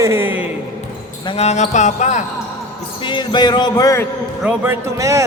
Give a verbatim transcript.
Nangangapa pa. Steal by Robert. Robert Tumel.